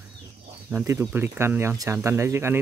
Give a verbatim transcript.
Nanti tuh belikan yang jantan aja kan ini.